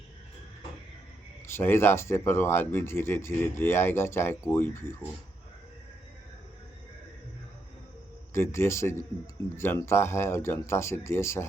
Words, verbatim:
सही रास्ते पर वो आदमी धीरे धीरे ले आएगा, चाहे कोई भी हो। तो देश से जनता है और जनता से देश है,